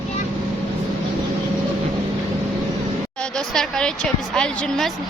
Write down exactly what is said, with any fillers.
Do'stlar, короче, biz Alijinnimiz.